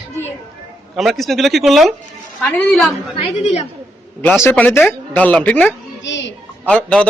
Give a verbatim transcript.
আমরা কৃষ্ণগুলো কি করলাম? পানিতে দিলাম, পানিতে দিলাম, গ্লাসে পানিতে ঢাললাম, ঠিক না? জি। আর দাও